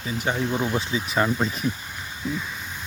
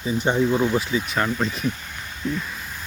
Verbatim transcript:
त्यांच्या आईबरोबर बसली छानपैकी.